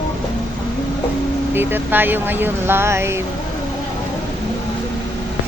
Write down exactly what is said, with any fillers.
Dito tayo ngayon live.